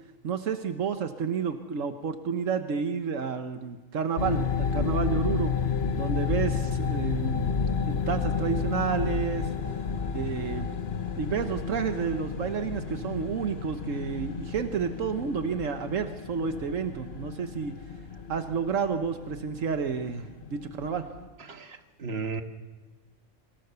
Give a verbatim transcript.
No sé si vos has tenido la oportunidad de ir al carnaval, al carnaval de Oruro, donde ves eh, danzas tradicionales eh, y ves los trajes de los bailarines que son únicos, que y gente de todo el mundo viene a, a ver solo este evento. No sé si has logrado vos presenciar eh, dicho carnaval. Mm.